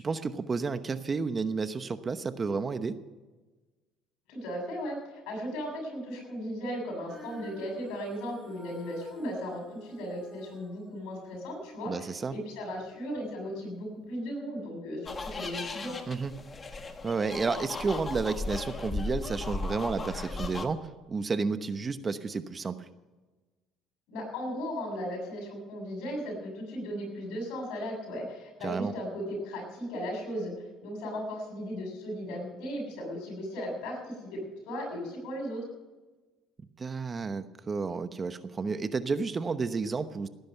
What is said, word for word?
Tu penses que proposer un café ou une animation sur place, ça peut vraiment aider? Tout à fait, ouais. Ajouter en fait une touche conviviale comme un stand de café par exemple ou une animation, bah, ça rend tout de suite la vaccination beaucoup moins stressante, tu vois. Bah, c'est ça. Et puis ça rassure et ça motive beaucoup plus de monde, donc euh, surtout chez les étudiants. Mmh. Ouais, ouais, et alors est-ce que rendre la vaccination conviviale, ça change vraiment la perception des gens ou ça les motive juste parce que c'est plus simple? Bah, en gros, rendre la vaccination conviviale, ça peut tout de suite donner plus de sens à l'acte, ouais. Ça ajoute un Carrément. côté pratique à la chose. Donc ça renforce l'idée de solidarité et puis ça motive aussi à participer pour soi et aussi pour les autres. D'accord, OK, ouais, je comprends mieux et tu as déjà vu justement des exemples où